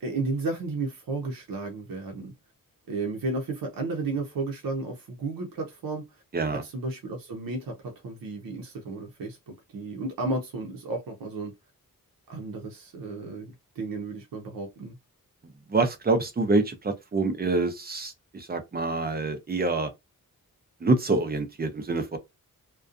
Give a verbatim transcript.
Äh, in den Sachen, die mir vorgeschlagen werden. Äh, mir werden auf jeden Fall andere Dinge vorgeschlagen auf Google-Plattformen, Ja. als zum Beispiel auf so Meta-Plattformen wie wie Instagram oder Facebook, die und Amazon ist auch noch mal so 'n anderes, äh, Dingen, würde ich mal behaupten. Was glaubst du, welche Plattform ist, ich sage mal, eher nutzerorientiert im Sinne von